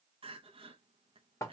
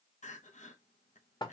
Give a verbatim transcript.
(no speech)